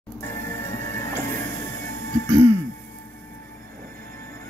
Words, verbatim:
(no speech)